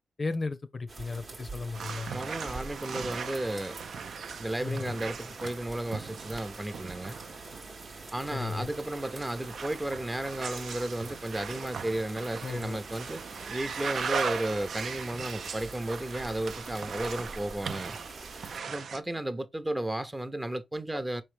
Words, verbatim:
தேர்ந்தெடுத்து படிப்பீங்க? அத பத்தி சொல்ல முடியுங்களா? மொதல்ல நான் ஆரம்பிக்கும்போது வந்து, இந்த லைப்ரரிங்கிற அந்த இடத்துக்கு போயிட்டு நூலகம் வாசிச்சு தான் பண்ணிட்டு இருந்தேங்க. ஆனா, சரிங்க. அதுக்கப்புறம் பார்த்தீங்கன்னா, அதுக்கு போயிட்டு வரக்கு நேரங்காலம்ங்கிறது வந்து கொஞ்சம் அதிகமா தெரியறனால, சரி ம். நமக்கு வந்து வீட்லயே வந்து ஒரு கணினி மூலமா நமக்கு படிக்கும்போது, ஏன் அத விட்டுட்டு அவ்வளோ தூரம் போகணும்? அப்புறம் பார்த்தீங்கன்னா, அந்த புத்தகத்தோட வாசம் வந்து நம்மளுக்கு கொஞ்சம் அது